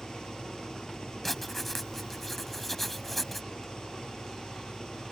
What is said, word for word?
(no speech)